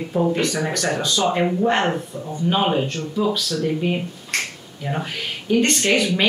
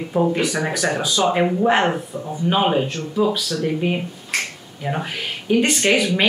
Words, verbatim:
Buddhist and et cetera. So a wealth of knowledge of books that they've been, you know, in this case,